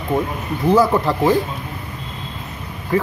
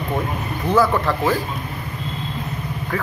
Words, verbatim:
ভুৱা কথা কৈ